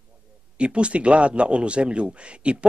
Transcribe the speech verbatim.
i pusti glad na onu zemlju i